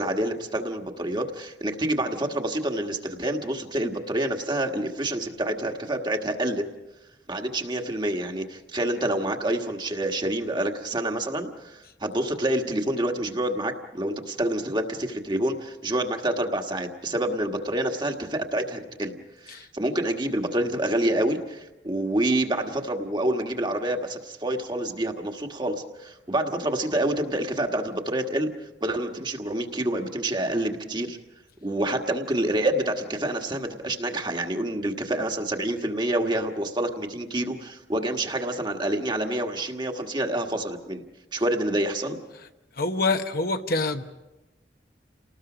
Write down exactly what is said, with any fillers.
العاديه اللي بتستخدم البطاريات، انك تيجي بعد فتره بسيطه من الاستخدام تبص تلاقي البطاريه نفسها الافشنسي بتاعتها الكفاءه بتاعتها قلت، ما عادتش مية في المية. يعني تخيل انت لو معاك ايفون شاريه بقالك سنه مثلا، هتبص تلاقي التليفون دلوقتي مش بيقعد معاك، لو انت بتستخدم استخدام كثيف للتليفون مش بيقعد معاك ثلاث اربع ساعات بسبب ان البطاريه نفسها الكفاءه بتاعتها بتقل. فممكن اجيب البطاريه دي تبقى غاليه قوي، وبعد فتره واول ما اجيب العربيه ابقى ساتسفايد خالص بيها، ابقى مبسوط خالص، وبعد فتره بسيطه قوي تبدا الكفاءه بتاعت البطاريه تقل، بدل ما تمشي أربعمية كيلو بقت بتمشي اقل بكتير، وحتى ممكن القراءات بتاعت الكفاءه نفسها ما تبقاش ناجحه. يعني يقول ان الكفاءه مثلا سبعين في المية وهي هتوصلك مئتين كيلو، واجي امشي حاجه مثلا قلقني على مية وعشرين مية وخمسين الاقيها فصلت مني. مش وارد ان ده يحصل؟ هو هو ك